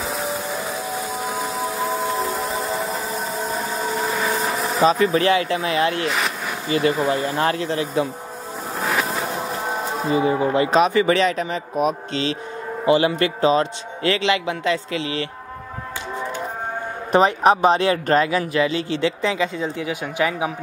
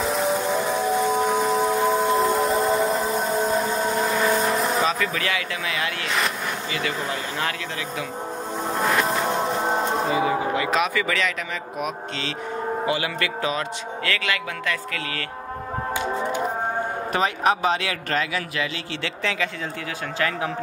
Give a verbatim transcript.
काफ़ी बढ़िया आइटम है यार ये ये देखो भाई अनार की तरह एकदम। ये देखो भाई काफ़ी बढ़िया आइटम है कॉक की ओलंपिक टॉर्च। एक लाइक बनता है इसके लिए। तो भाई अब बारी है ड्रैगन जेली की, देखते हैं कैसी चलती है जो सनशाइन कंपनी